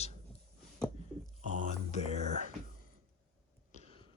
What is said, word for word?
on there.